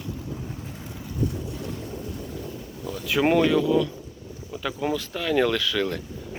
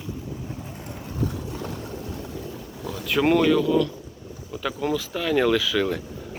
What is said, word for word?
От, чому його у такому стані лишили?